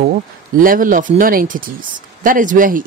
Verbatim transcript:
level of non-entities. That is where he